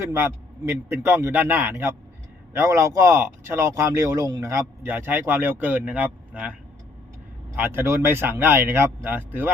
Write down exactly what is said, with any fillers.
ขึ้นมาเป็นกล้องอยู่ด้านหน้านะครับแล้วเราก็ชะลอความเร็วลงนะครับอย่าใช้ความเร็วเกินนะครับนะอาจจะโดนใบสั่งได้นะครับนะถือว่า